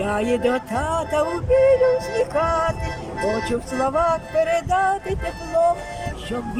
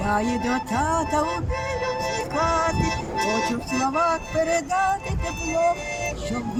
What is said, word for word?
Я їду до тата у білю з'їхати, хочу в словах передати тепло, щоб